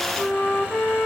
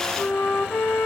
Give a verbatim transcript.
(no speech)